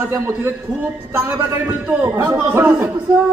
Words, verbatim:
त्या मोतीत खूप चांगल्या प्रकारे मिळतो.